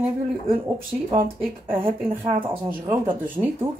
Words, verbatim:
Hebben jullie een optie? Want ik uh, heb in de gaten als een rood dat dus niet doet,